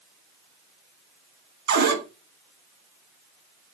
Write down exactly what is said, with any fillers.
(no speech)